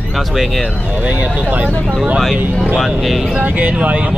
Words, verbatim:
Tapos Wenger. Oh, Wenger two five. two five, one K. G K N Y.